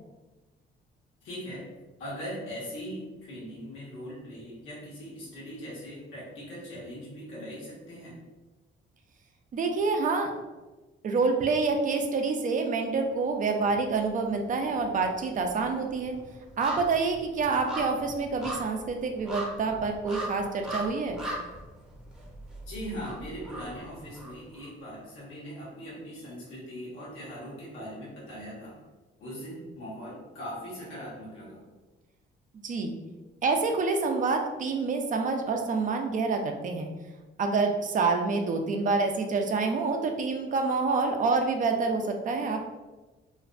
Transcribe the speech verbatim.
ठीक है, अगर ऐसी ट्रेनिंग में रोल प्ले या किसी स्टडी जैसे प्रैक्टिकल चैलेंज भी कराई सकते हैं। देखिए हाँ, रोल प्ले या केस स्टडी से मेंटर को व्यावहारिक अनुभव मिलता है और बातचीत आसान होती है। आप बताइए कि क्या आपके ऑफिस में कभी सांस्कृतिक विविधता पर कोई खास चर्चा हुई है? जी हाँ, मेरे पुराने ऑफिस में एक बार सभी ने अपनी अपनी संस्कृति और त्योहारों के बारे में बताया था। उस दिन माहौल काफी सकारात्मक लगा। जी, ऐसे खुले संवाद टीम में समझ और सम्मान गहरा करते हैं। अगर साल में दो तीन बार ऐसी चर्चाएं हों तो टीम का माहौल और भी बेहतर हो सकता है। आप